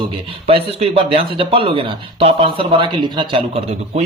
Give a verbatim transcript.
दोगे। तो ऐसे इसको एक बार ध्यान से जब पढ़ लोगे ना तो आप आंसर बना के लिखना चालू कर दोगे। कोई